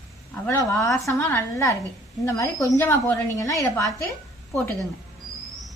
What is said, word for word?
அவ்வளோ வாசமாக நல்லா இருக்குது. இந்த மாதிரி கொஞ்சமாக போடுறீங்கன்னா இதை பார்த்து போட்டுக்கோங்க.